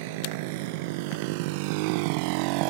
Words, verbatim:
(no speech)